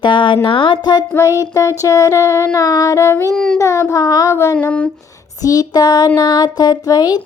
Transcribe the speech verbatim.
सीतानाथद्वैतचरणारविन्दभावनं सीतानाथद्वैत